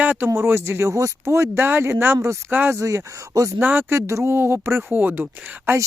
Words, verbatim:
В п'ятому розділі Господь далі нам розказує ознаки другого приходу. А